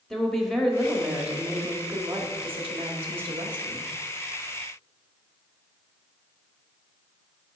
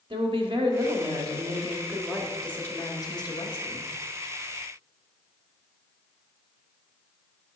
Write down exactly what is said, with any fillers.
There will be very little merit in mitigating good life to such a man as Mister Weston."